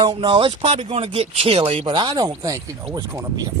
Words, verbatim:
I don't know. It's probably going to get chilly, but I don't think, you know, it's going to be a